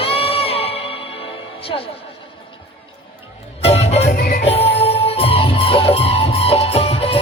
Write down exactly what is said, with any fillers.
চলো